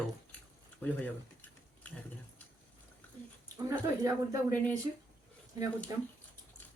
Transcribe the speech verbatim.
ওই হয়ে যাবে একদিনে। আমরা তো হীরাকুদটা উড়ে নিয়েছি, হীরাকুদটা